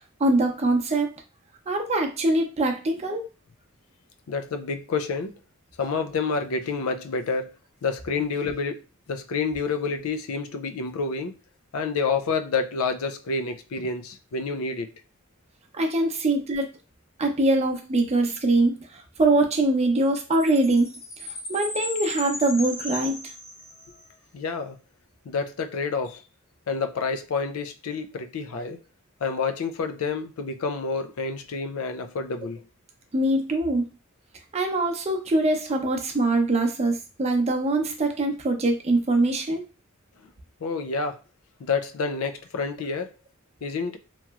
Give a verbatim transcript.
On the concept, are they actually practical? That's the big question. Some of them are getting much better. The screen durability, the screen durability seems to be improving, and they offer that larger screen experience when you need it. I can see the appeal of bigger screen for watching videos or reading, but then you have the book right. Yeah, that's the trade-off, and the price point is still pretty high. I'm watching for them to become more mainstream and affordable. Me too. I'm also curious about smart glasses, like the ones that can project information. Oh yeah, that's the next frontier, isn't